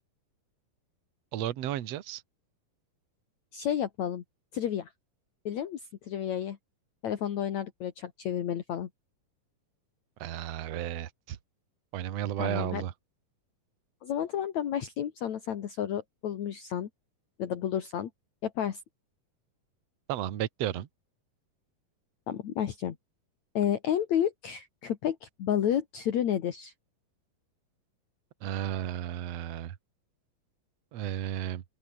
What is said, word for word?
Olur, ne oynayacağız? Şey yapalım. Trivia. Bilir misin trivia'yı? Telefonda oynardık böyle çak çevirmeli falan. Aa, evet. Oynamayalı bayağı Tamam. ha- oldu. O zaman tamam ben başlayayım. Sonra sen de soru bulmuşsan ya da bulursan yaparsın. Tamam, bekliyorum. Tamam başlıyorum. Ee, en büyük köpek balığı türü nedir? Ee, ee,